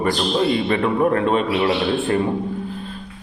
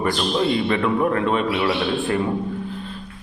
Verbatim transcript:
బెడ్రూమ్లో ఈ బెడ్రూమ్లో రెండు వైపులు ఇవ్వడం జరిగింది సేమ్